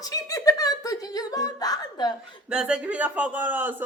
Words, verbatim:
Tadinha desmandada. Dessa que fica fogorosa.